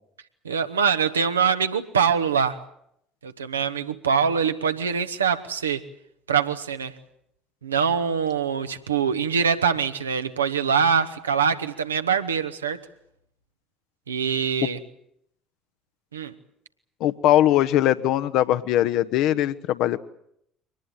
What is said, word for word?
É, mano, eu tenho meu amigo Paulo lá. Eu tenho meu amigo Paulo, ele pode gerenciar pra você, pra você, né? Não, tipo, indiretamente, né? Ele pode ir lá, ficar lá, que ele também é barbeiro, certo? E. Hum, O Paulo hoje ele é dono da barbearia dele, ele trabalha.